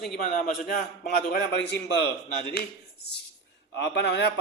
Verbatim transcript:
ini gimana? Maksudnya pengaturan yang paling simpel. Nah, jadi apa namanya?